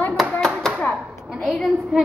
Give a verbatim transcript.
I go drive the truck, and Aiden's kind